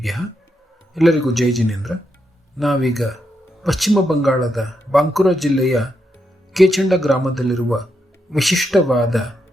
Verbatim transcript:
ಯಾ ಎಲ್ಲರಿಗೂ ಜೈ ಜಿನೇಂದ್ರ. ನಾವೀಗ ಪಶ್ಚಿಮ ಬಂಗಾಳದ ಬಾಂಕುರಾ ಜಿಲ್ಲೆಯ ಕೇಚಂಡ ಗ್ರಾಮದಲ್ಲಿರುವ ವಿಶಿಷ್ಟವಾದ